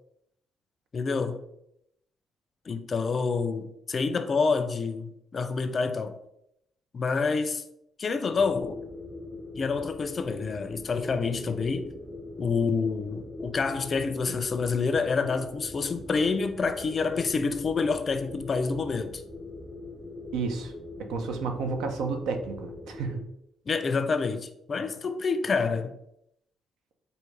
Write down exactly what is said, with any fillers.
entendeu? Então, você ainda pode argumentar e tal. Mas, querendo ou não, e era outra coisa também, né? Historicamente também, o, o cargo de técnico da seleção brasileira era dado como se fosse um prêmio para quem era percebido como o melhor técnico do país no momento. Isso. É como se fosse uma convocação do técnico, né? É, exatamente. Mas também, cara.